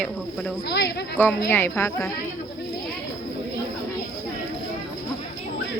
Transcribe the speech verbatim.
โอ้โหมาดูกองใหญ่พักกัน